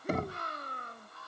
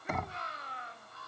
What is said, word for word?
(no speech)